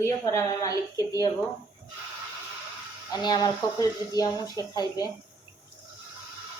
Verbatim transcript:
দিয়ে পরে আমার মালিককে দিয়েব, আমি আমার ফকিরকে দিয়ামু, সে খাইবে।